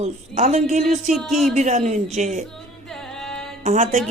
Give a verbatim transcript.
Alın geliyor silgiyi bir an önce. Aha da